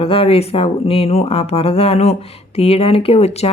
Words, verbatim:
పరదా వేశావు. నేను ఆ పరదాను తీయడానికే వచ్చాను.